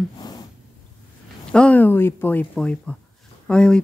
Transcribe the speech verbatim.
어유 이뻐 이뻐 이뻐. 어유